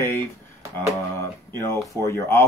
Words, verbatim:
uh, you know, for your